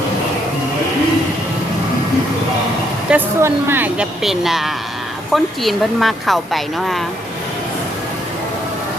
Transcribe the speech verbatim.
จะส่วนมากจะเป็นอ่าคนจีนเพิ่นมาเข้าไปเนาะค่ะ